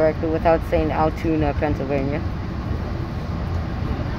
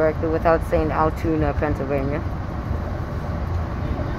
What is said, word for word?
Without saying Altoona, Pennsylvania.